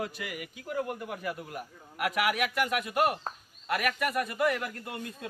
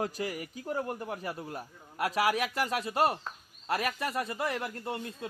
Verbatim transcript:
হচ্ছে কি করে বলতে পারছি এতগুলা। আচ্ছা আর এক চান্স আছে তো, আর এক চান্স আছে তো, এবার কিন্তু মিস করে